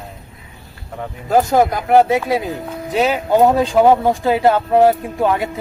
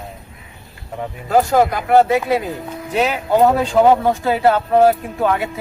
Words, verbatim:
দর্শক আপনারা দেখলেনই যে অভাবে স্বভাব নষ্ট, এটা আপনারা কিন্তু আগের থেকে